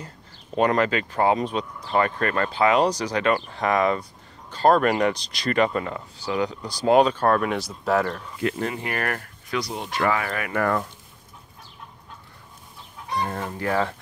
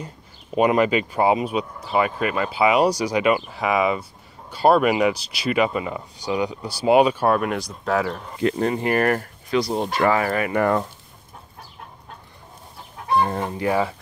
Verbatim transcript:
One of my big problems with how I create my piles is I don't have carbon that's chewed up enough. So the, the smaller the carbon is, the better. Getting in here, feels a little dry right now. And yeah,